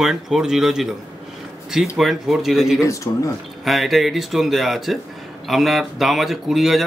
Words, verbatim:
Point four zero zero three point four zero zero stone না, হ্যাঁ এটা এডি stone দেওয়া আছে। আপনার দাম আছে কুড়ি হাজার